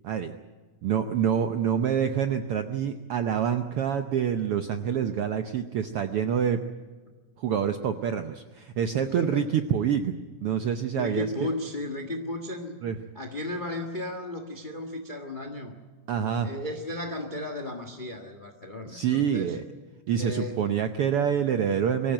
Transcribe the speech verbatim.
Madre, no, no, no me dejan entrar ni a la banca de Los Ángeles Galaxy que está lleno de jugadores paupérrimos, excepto el Ricky Puig. No sé si Ricky sabías Puig, que... sí, Ricky Puig en- Re- aquí en el Valencia lo quisieron fichar un año. Eh, Ajá. Es de la cantera de la Masía, del Barcelona. Sí, Entonces, eh, y se eh, suponía que era el heredero de Messi.